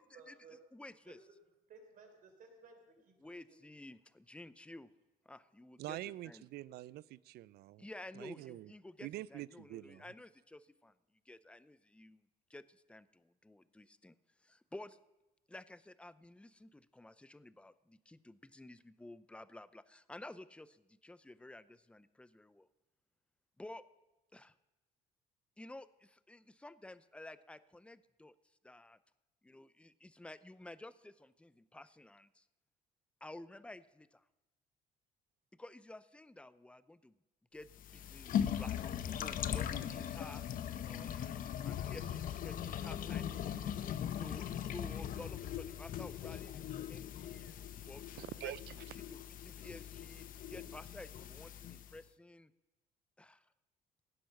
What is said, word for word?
Wait first. Statement, the statement we keep. Wait, see, Gene, chill. Ah, you will. No, I ain't win today. Now you know fit chill now. Yeah, I know. You, you go get. You didn't play no, today. No, no, I know he's a Chelsea fan. You get. I know he's, you get his time to do do his thing. But like I said, I've been listening to the conversation about the key to beating these people, blah blah blah, and that's what Chelsea did. Chelsea were very aggressive and they pressed very well. But you know, it's, it's sometimes like I connect dots that you know it, it's my you might just say some things in passing and I'll remember it later. Because if you are saying that we are going to get beaten in black, get Barca is one team pressing.